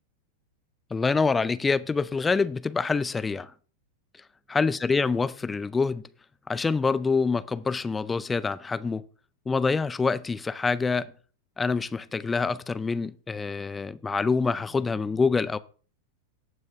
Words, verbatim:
الله ينوّر عليكِ، هي بتبقى في الغالب بتبقى حل سريع، حل سريع موفّر للجهد، عشان برضه ما اكبّرش الموضوع زيادة عن حجمه، وما اضيّعش وقتي في حاجة أنا مش محتاج لها أكتر من آآ معلومة هاخدها من جوجل أو